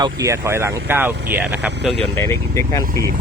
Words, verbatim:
เก้าเกียร์ถอยหลังเก้าเกียร์นะครับเครื่องยนต์ Direct Injection สี่